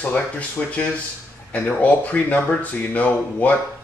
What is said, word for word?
selector switches, and they're all pre-numbered, so you know what